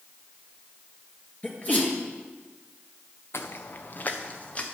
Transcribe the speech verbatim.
(no speech)